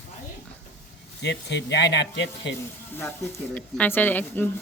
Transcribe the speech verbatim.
เจ็ดเทนยายนับเจ็ดเทนนับเจ็ดเทนละกี่ไอ้เสด็จ